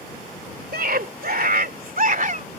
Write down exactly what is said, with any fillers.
Damn it!